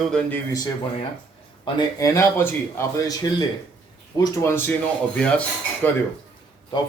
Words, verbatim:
દંડી વિશે ભણ્યા અને એના પછી આપણે છેલ્લે પુષ્ટવંશીનો અભ્યાસ કર્યો. તો